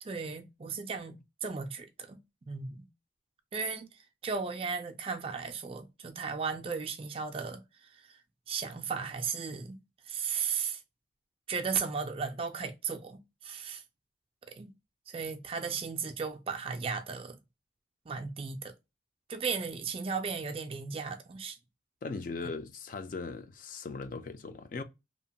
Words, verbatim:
对，我是这样这么觉得。嗯，因为就我现在的看法来说，就台湾对于行销的想法还是觉得什么人都可以做，对，所以他的薪资就把它压得蛮低的，就变得行销变得有点廉价的东西。但你觉得他是真的什么人都可以做吗？因为